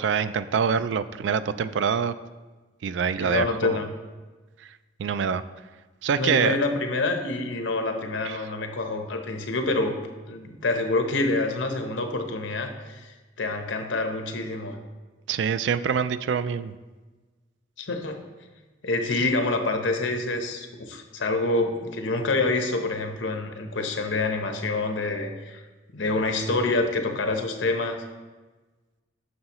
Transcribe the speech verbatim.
sea, he intentado ver las primeras dos temporadas y de ahí Y la no, no te dejo da. y no me da. ¿Sabes No, yo me vi qué? la primera y, y no, la primera no, no me cuajó al principio, pero te aseguro que le das una segunda oportunidad, te va a encantar muchísimo. Sí, siempre me han dicho lo mismo. Eh, sí, digamos, la parte seis es, uf, es algo que yo nunca había visto, por ejemplo, en, en cuestión de animación, de, de una historia que tocara esos temas.